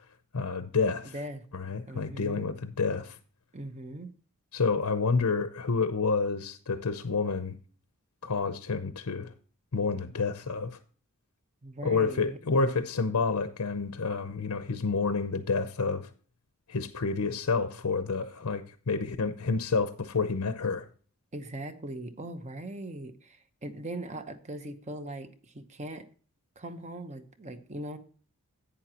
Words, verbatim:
uh, death, death. right? Mm-hmm. Like dealing with the death. Mm-hmm. So I wonder who it was that this woman caused him to mourn the death of. Right. Or if it, or if it's symbolic, and um, you know, he's mourning the death of his previous self, or the like maybe him himself before he met her. Exactly. Oh, right. And then uh, does he feel like he can't come home? Like, like you know?